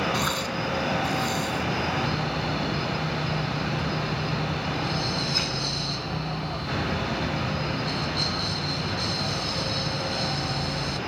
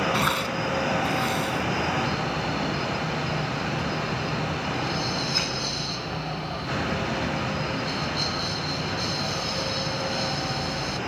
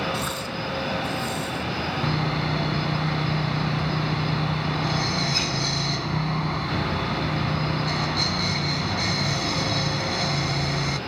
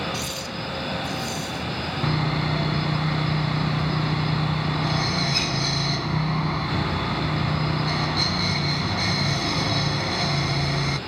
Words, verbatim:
(no speech)